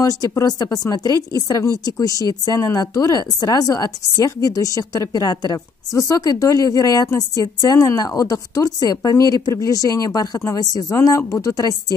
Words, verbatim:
Можете просто посмотреть и сравнить текущие цены на туры сразу от всех ведущих туроператоров. С высокой долей вероятности цены на отдых в Турции по мере приближения бархатного сезона будут расти.